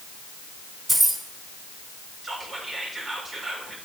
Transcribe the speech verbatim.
Don't what you ain't do now, you know.